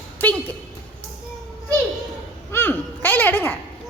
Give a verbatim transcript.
Pink ம் கையில் எடுங்க.